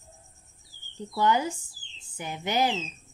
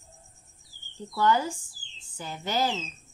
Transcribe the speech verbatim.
equals seven.